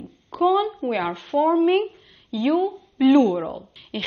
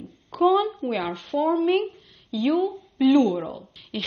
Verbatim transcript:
con we are forming U plural.